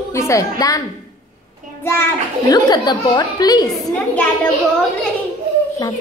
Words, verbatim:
You say Dan. Dan. Look at the board, please. Look at the board, please.